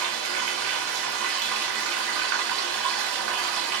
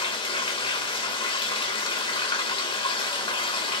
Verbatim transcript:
(no speech)